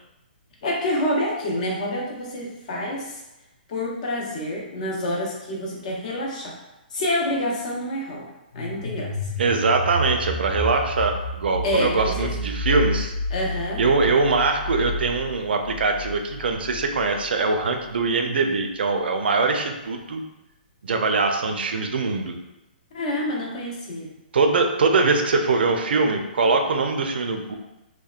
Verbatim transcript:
É porque hobby é aquilo, né? Hobby é o que você faz por prazer nas horas que você quer relaxar. Se é obrigação, não é hobby. Aí não tem graça. Exatamente, é pra relaxar. Igual quando É, eu pra gosto muito de você. filmes, Aham. eu, eu marco, eu tenho um, um aplicativo aqui que eu não sei se você conhece, é o rank do I M D B, que é o, é o maior instituto de avaliação de filmes do mundo. Caramba, não conhecia. Toda, toda vez que você for ver um filme, coloca o nome do filme no Google